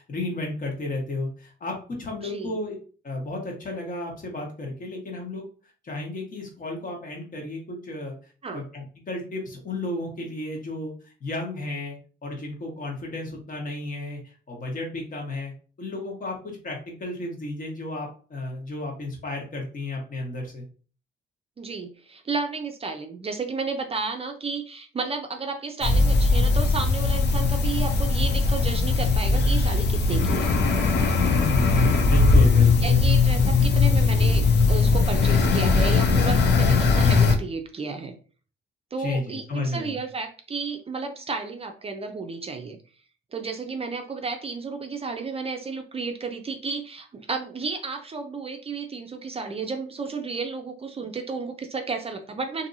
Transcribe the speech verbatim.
Reinvent करते रहते हो। आप कुछ हम लोग को जी। अ, बहुत अच्छा लगा आपसे बात करके, लेकिन हम लोग चाहेंगे कि इस कॉल को आप एंड करिए कुछ अ, हाँ। प्रैक्टिकल टिप्स उन लोगों के लिए जो यंग हैं और जिनको कॉन्फिडेंस उतना नहीं है और बजट भी कम है। उन लोगों को आप कुछ प्रैक्टिकल टिप्स दीजिए जो आप अ, जो आप इंस्पायर करती हैं अपने अंदर से। जी, लर्निंग स्टाइलिंग जैसे कि मैंने बताया ना कि मतलब अगर आपकी स्टाइलिंग अच्छी है ना, तो सामने वाला इंसान कभी आपको ये देखकर जज नहीं कर पाएगा कि ये साड़ी कितने की है बिल्कुल, या बिल्कुल। ये ड्रेस अब कितने में मैंने उसको परचेज़ किया है या पूरा मैंने कितना हेवी क्रिएट किया है। तो जी, जी, इ समझ इट्स अ रहे हैं। रियल फैक्ट कि मतलब स्टाइलिंग आपके अंदर होनी चाहिए। तो जैसे कि मैंने आपको बताया ₹तीन सौ रुपए की साड़ी भी मैंने ऐसे लुक क्रिएट करी थी कि अब ये आप शॉक्ड हुए कि ये तीन सौ की साड़ी है। जब सोचो रियल लोगों को सुनते तो उनको किस्सा कैसा लगता। बट मैंने